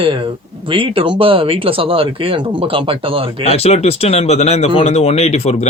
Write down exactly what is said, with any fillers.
Wait ரொம்ப வெயிட்லெஸ்ஸாக தான் இருக்குது அண்ட் ரொம்ப காம்பாக்டாக தான் இருக்குது. ஆக்சுவலாக ட்விஸ்ட் என்னன்னு பார்த்தீங்கன்னா இந்த ஃபோன் வந்து ஒன் எயிட்டி ஃபோர் கிராம்